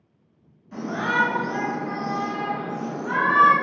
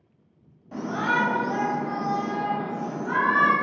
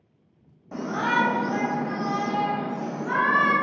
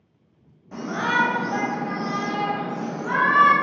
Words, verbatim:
(no speech)